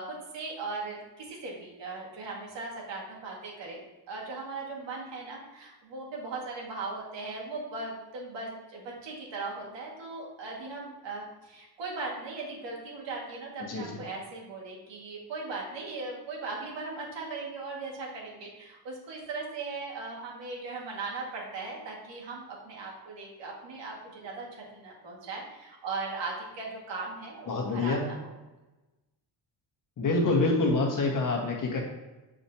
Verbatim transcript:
खुद से और किसी से भी अ, जो है हमेशा सकारात्मक बातें करें। अ, जो हमारा जो मन है ना, वो पे बहुत सारे भाव होते हैं, वो ब एकदम बच बच्चे की तरह होता है। तो यदि हम अ, कोई बात नहीं, यदि गलती हो जाती है ना, तो अपने जी, आप को जी। ऐसे ही बोलें कि कोई बात नहीं, अ, कोई बा अगली बार हम अच्छा करेंगे और भी अच्छा करेंगे। उसको इस तरह से अ, हमें जो है मनाना पड़ता है, ताकि हम अपने आप को लेके अपने आप को जो ज़्यादा क्षति ना पहुँचाएँ और आगे का जो काम है, वो बहुत खराब बढ़िया। ना हो। बिल्कुल, बिल्कुल, बहुत सही कहा आपने कि क